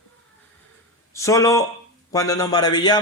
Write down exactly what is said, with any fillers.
Solo cuando nos maravillamos